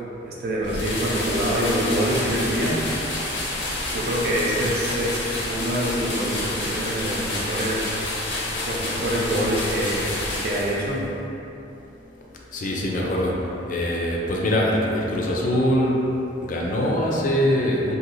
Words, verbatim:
Este de Brasil, bueno, yo creo que es, es, es una de las mejores goles que, que ha hecho. Sí, sí, me acuerdo. Eh, pues mira, el Cruz Azul ganó hace